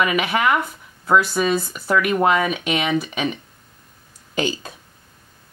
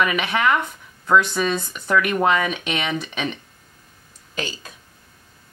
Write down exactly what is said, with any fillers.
one and a half versus thirty-one and an eighth.